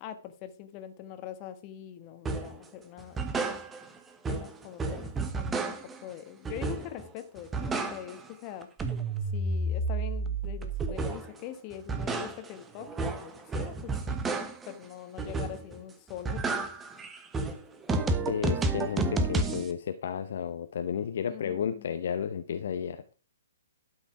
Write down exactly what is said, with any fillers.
Ah, por ser simplemente una raza así, no voy a hacer nada. Como de, yo digo que respeto, o sea, si está bien, le dice que si es una cosa que toque, pues, pero no, no llegar así un solo. Sí, hay gente que se pasa o tal vez ni siquiera pregunta y ya los empieza ahí a